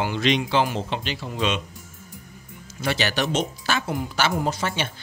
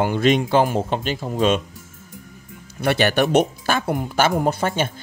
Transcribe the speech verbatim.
Còn riêng con một không chín không G nó chạy tới bốn tám con mod phát nha.